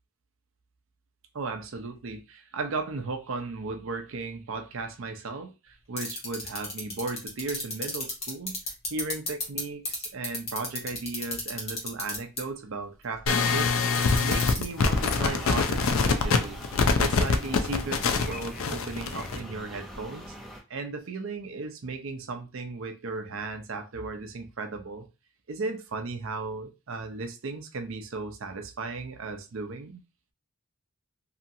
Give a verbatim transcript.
Oh, absolutely. I've gotten hooked on woodworking podcasts myself, which would have me bored to tears in middle school, hearing techniques and project ideas and little anecdotes about crafting wood makes me want to start projects immediately. It's like a secret world opening up in your headphones, and the feeling is making something with your hands afterward is incredible. Isn't it funny how uh, listings can be so satisfying as doing?